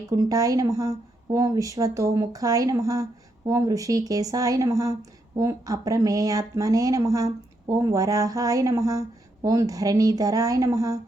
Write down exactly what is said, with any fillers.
వైకుంఠాయ నమః. ఓం విశ్వతోముఖాయ నమః. ఓం ఋషికేశాయ నమః. ఓం అప్రమేయాత్మనే నమః. ఓం వరాహాయ నమః. ఓం ధరణీధరాయ నమః.